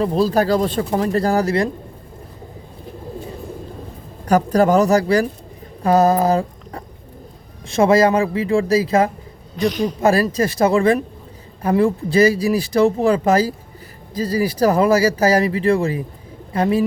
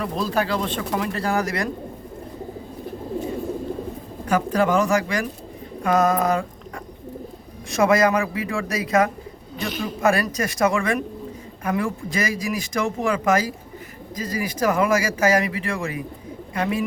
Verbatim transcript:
ভুল থাকে অবশ্যই কমেন্টে জানা দিবেন। আপনারা ভালো থাকবেন, আর সবাই আমার ভিডিও দেখা যতটুকু পারেন চেষ্টা করবেন। আমি যে জিনিসটা উপকার পাই, যে জিনিসটা ভালো লাগে তাই আমি ভিডিও করি। আমি